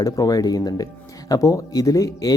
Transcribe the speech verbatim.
Provide ചെയ്യുന്നുണ്ട്. അപ്പോൾ ഇതിൽ